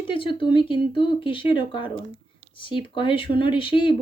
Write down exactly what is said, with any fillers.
তুমি কিন্তু কিসেরও কারণ। শিব কহে শুনো ঋষি,